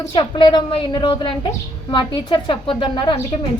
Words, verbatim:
చెప్పలేదమ్మా ఇన్ని రోజులు అంటే మా టీచర్ చెప్పొద్దన్నారు, అందుకే మేము